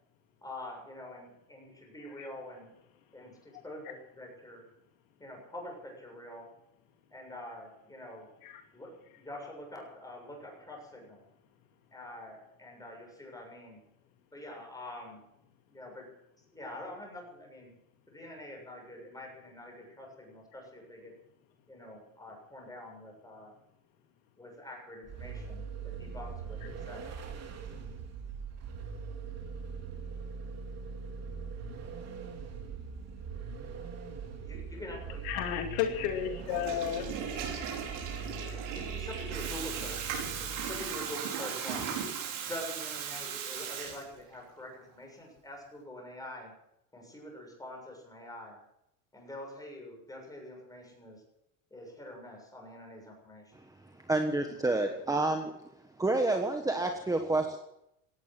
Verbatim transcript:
uh, you know, and, and you should be real and, and expose that, that you're, you know, public that you're real. And, uh, you know, look, y'all should look up, uh, look up Trust Signal, uh, and uh, you'll see what I mean. But yeah, um, yeah, but yeah, I don't have nothing, I mean, but the N N A is not a good, in my opinion, not a good trust signal, especially if they get, you know, uh, torn down with, uh, with accurate information that debunks what they said. You, you can actually... Hi, Patricia. Ask Google and A I and see what the response is from A I, and they'll tell you they'll tell you the information is is hit or miss on the N N A's information. Understood. Um, Greg, I wanted to ask you a question.